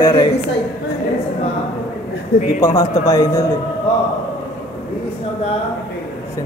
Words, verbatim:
Right. Hindi pang half the final eh.